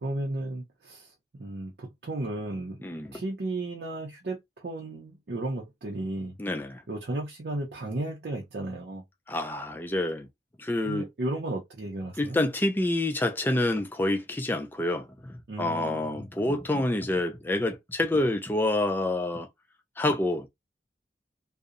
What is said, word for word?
그러면은 음 보통은 음. 티비나 휴대폰 요런 것들이 네네네. 요 저녁 시간을 방해할 때가 있잖아요. 아 이제 그 근데 요런 건 어떻게 해결하세요? 일단 티비 자체는 거의 켜지 않고요. 어 음. 보통은 이제 애가 책을 좋아하고